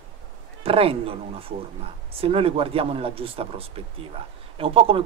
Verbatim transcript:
prendono una forma se noi le guardiamo nella giusta prospettiva. È un po' come